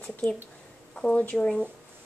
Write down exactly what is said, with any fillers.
to keep cool during